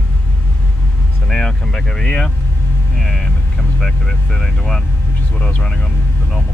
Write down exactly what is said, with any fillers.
So now I come back over here and it comes back about thirteen to one, which is what I was running on the normal